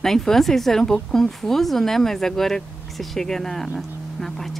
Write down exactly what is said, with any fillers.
Na infância isso era um pouco confuso, né? Mas agora que você chega na, na, na parte